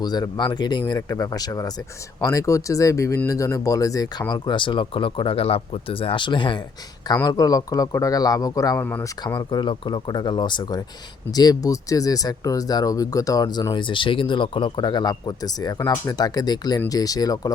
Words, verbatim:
বুঝার মার্কেটিংয়ের একটা ব্যাপার স্যাপার আছে। অনেকে হচ্ছে যে বিভিন্ন জনে বলে যে খামার করে আসলে লক্ষ লক্ষ টাকা লাভ করতে চায়। আসলে হ্যাঁ, খামার করে লক্ষ লক্ষ টাকা লাভও করে, আমার মানুষ খামার করে লক্ষ লক্ষ টাকা লসও করে। যে বুঝছে যে সেক্টর যার অভিজ্ঞতা অর্জন হয়েছে সে কিন্তু লক্ষ লক্ষ টাকা লাভ করতেছে। এখন আপনি তাকে দেখলেন যে সে লক্ষ